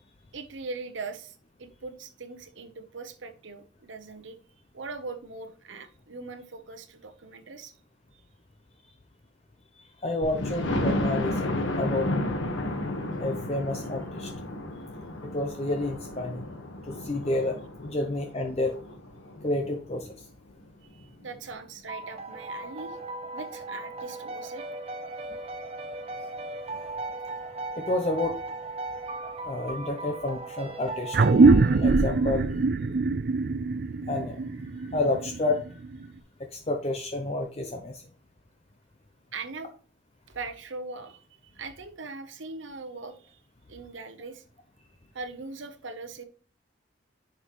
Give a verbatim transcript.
It really does. It puts things into perspective, doesn't it? What about more uh, human focused documentaries? I watched one uh, recently about a famous artist. It was really inspiring to see their journey and their creative process. That sounds right up my alley. Which artist was it? It was about uh, interfunction artist. Example, an, an abstract exploitation work is amazing. Anna Petrova. I think I have seen her work in galleries. Her use of colors is